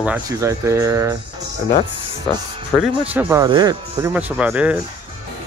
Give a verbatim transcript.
Rachi's right there. And that's, that's pretty much about it. Pretty much about it.